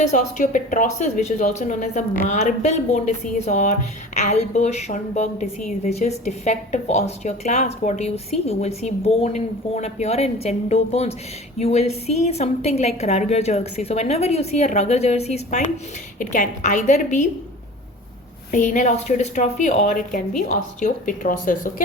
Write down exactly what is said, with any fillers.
osteopetrosis, which is also known as the marble bone disease or Albert-Schönberg disease, which is defective osteoclast. What do you see? You will see bone in bone appearance, endobones. You will see something like Ruger jersey. So whenever you see a Ruger jersey spine, it can either be renal osteodystrophy or it can be osteopetrosis. Okay.